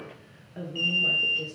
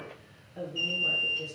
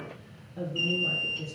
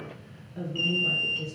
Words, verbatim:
of the New Market District.